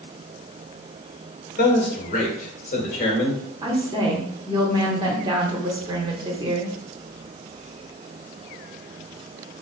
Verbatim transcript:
First rate, said the chairman. I say, the old man bent down to whisper into his ear.